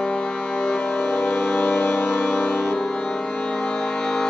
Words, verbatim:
(no speech)